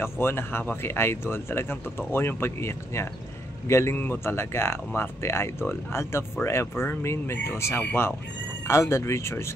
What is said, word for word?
Ako nahawa kay Idol, talagang totoo yung pag-iyak niya. Galing mo talaga, umarte Idol. Alda Forever, Main Mendoza, wow. Alden Richards,